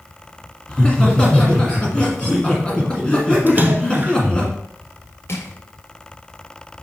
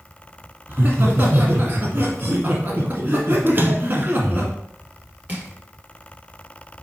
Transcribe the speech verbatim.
(no speech)